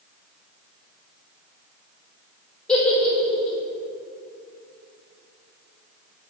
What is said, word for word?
(no speech)